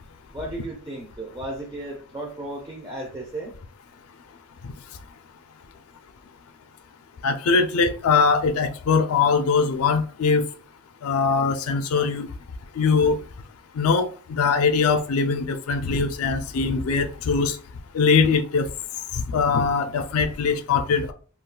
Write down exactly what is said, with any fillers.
What did you think? Was it a thought provoking, as they say? Absolutely, uh, it explores all those what if uh, sensor you you know the idea of living different lives and seeing where choose lead it def, uh, definitely started.